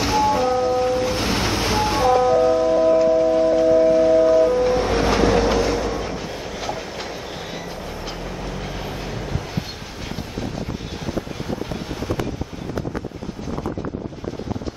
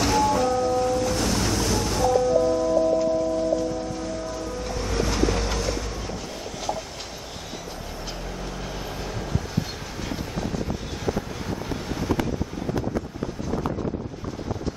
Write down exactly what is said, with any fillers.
(no speech)